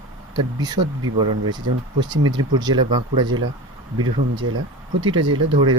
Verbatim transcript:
তার বিশদ বিবরণ রয়েছে, যেমন পশ্চিম মেদিনীপুর জেলা, বাঁকুড়া জেলা, বীরভূম জেলা, প্রতিটা জেলা ধরে